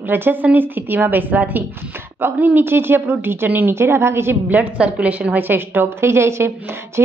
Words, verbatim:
રજસની સ્થિતિમાં બેસવાથી પગની નીચે જે આપણું ઢીચણની નીચેના ભાગે જે બ્લડ સર્ક્યુલેશન હોય છે એ સ્ટોપ થઈ જાય છે, જે